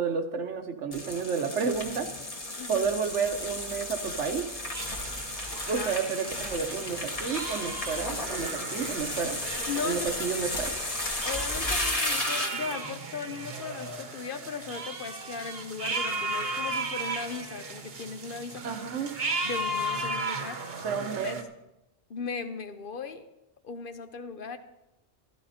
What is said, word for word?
de los términos y condiciones de la pregunta, poder volver un mes a tu país, buscar hacer eso como de un mes aquí, un mes fuera, un mes aquí, un mes fuera, un mes aquí y un mes fuera. Obviamente llevar por todo el mundo por el resto de tu vida, pero solo te puedes quedar en un lugar durante un mes, como si fuera una visa, como que tienes una visa de un mes en un lugar. Pero un mes. Me, me voy un mes a otro lugar